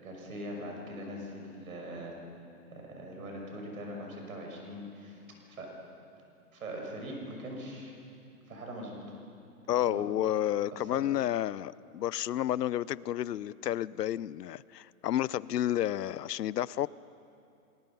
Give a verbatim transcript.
جارسيا، بعد كده نزل آه، آه، الولد توري ده رقم ستة وعشرين. ف... فالفريق ما كانش في حالة مظبوطة. اه وكمان أثر آه، برشلونة بعد ما جابت الجول التالت باين آه، عملوا تبديل آه، عشان يدافعوا.